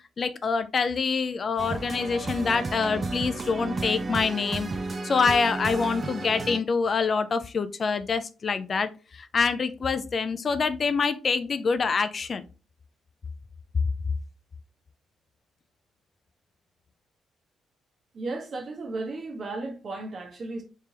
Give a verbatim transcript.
like uh, tell the uh, organization that uh, please don't take my name, so i i want to get into a lot of future, just like that, and request them so that they might take the good action. Yes, that is a very valid point actually.